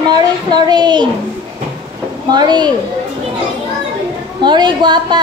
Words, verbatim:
Mori Floring. Mori. Mori guapa.